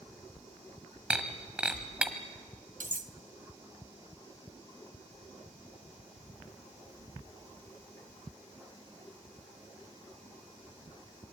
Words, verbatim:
(no speech)